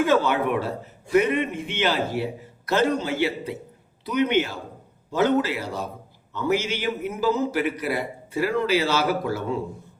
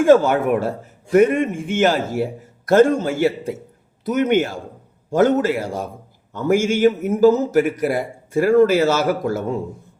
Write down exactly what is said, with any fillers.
மனித வாழ்வோட பெரு நிதியாகிய கரு மையத்தை தூய்மையாகவும் வலுவுடையதாகவும் அமைதியும் இன்பமும் பெருக்கிற திறனுடையதாக கொள்ளவும்